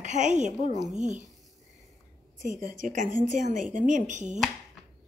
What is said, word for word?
开也不容易，这个就擀成这样的一个面皮。